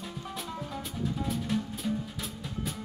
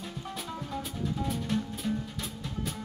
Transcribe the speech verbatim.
(no speech)